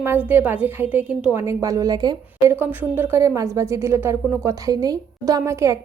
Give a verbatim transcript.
মাছ দিয়ে ভাজি খাইতে কিন্তু অনেক ভালো লাগে। এরকম সুন্দর করে মাছ ভাজি দিলে তার কোনো কথাই নেই। শুধু আমাকে এক